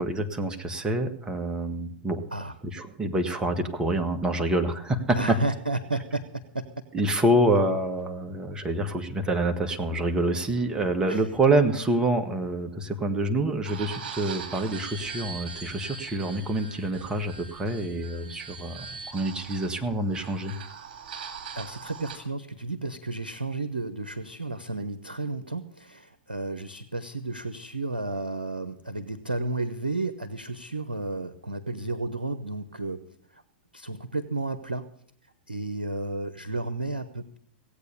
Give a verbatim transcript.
Je vois exactement ce que c'est, hem, bon, il faut et bah, il faut arrêter de courir, hein. Non, je rigole. Il faut, heu, j'allais dire: «Faut que tu te mettes à la natation», je rigole aussi. Heu, le le problème souvent, heu, de ces problèmes de genoux, je vais de suite te parler des chaussures, heu, tes chaussures, tu leur mets combien de kilométrage à peu près et heu, sur, heu, combien d'utilisations avant de les changer? Alors c'est très pertinent ce que tu dis parce que j'ai changé de de chaussures, alors ça m'a mis très longtemps. Heu, je suis passé de chaussures à avec des talons élevés à des chaussures, heu, qu'on appelle zéro drop donc heu, qui sont complètement à plat et heu, je leur mets à peu